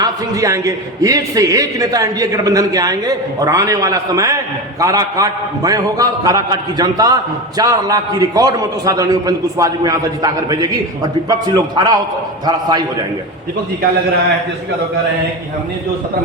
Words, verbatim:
सिंह जी आएंगे, एक से एक नेता एनडीए गठबंधन के आएंगे और आने वाला समय काराकाट मय होगा। काराकाट की जनता चार लाख की रिकॉर्ड मतों से आदरणीय उपेंद्र कुशवाहा जी को यहाँ से जिताकर भेजेगी और विपक्षी लोग धारा धाराशायी हो जाएंगे। दीपक जी क्या लग रहा है, जैसे कह रहे हैं कि हमने जो सत्रह